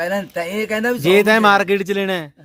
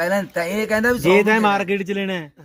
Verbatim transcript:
ਇਹ ਕਹਿੰਦਾ ਵੀ ਜੇ ਤਾਂ ਮਾਰਕੀਟ ਚ ਲੈਣਾ